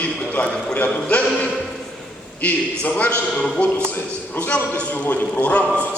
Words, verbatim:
питання в порядок денний і завершити роботу сесії. Розглянути сьогодні програму